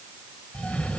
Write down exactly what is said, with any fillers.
(no speech)